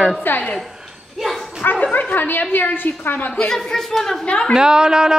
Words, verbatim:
I'm excited. Yes. I could bring Honey up here and she'd climb on the hay. Who's the first one of now? No, no, no.